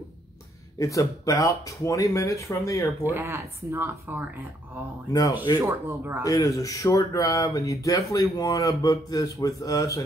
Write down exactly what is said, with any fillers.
It's about twenty minutes from the airport. Yeah, it's not far at all. It's no, a short it, little drive. It is a short drive, and you definitely want to book this with us. And